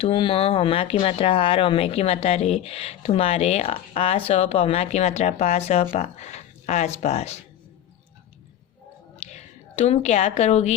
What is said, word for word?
तुम हमा की मात्रा हार अमे की मात्रा रे तुम्हारे आस पमा की मात्रा पास पा आस पास। तुम क्या करोगी